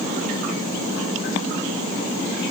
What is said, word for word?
(no speech)